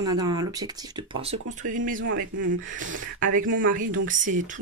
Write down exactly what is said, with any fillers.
On a l'objectif de pouvoir se construire une maison avec mon, avec mon mari, donc c'est tout